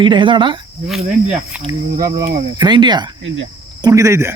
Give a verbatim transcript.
এইটা হেদাটা এটা ইন্ডিয়া কোন কি দেয়